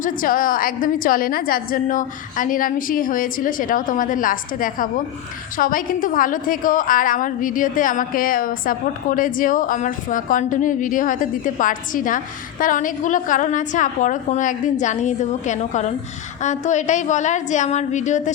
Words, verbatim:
একদমই চলে না, যার জন্য নিরামিষই হয়েছিল, সেটাও তোমাদের লাস্টে দেখাবো। সবাই কিন্তু ভালো থেকো, আর আমার ভিডিওতে আমাকে সাপোর্ট করে যেও। আমার কন্টিনিউ ভিডিও হয়তো দিতে পারছি না, তার অনেকগুলো কারণ আছে, আর পরে কোনো একদিন জানিয়ে দেবো কেন কারণ। তো এটাই বলার যে আমার ভিডিওতে